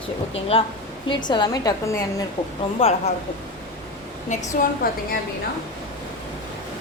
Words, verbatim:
ஓகேங்களா. ஃப்ளீட்ஸ் எல்லாமே டக்குன்னு என்ன இருக்கும், ரொம்ப அழகாக இருக்கும். நெக்ஸ்ட் ஒன் பார்த்திங்க அப்படின்னா